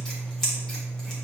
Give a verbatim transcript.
(no speech)